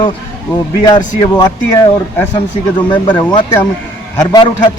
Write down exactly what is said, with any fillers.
वो बीआरसी है वो आती है और एसएमसी के जो मेंबर है वो आते हैं, हम हर बार उठाते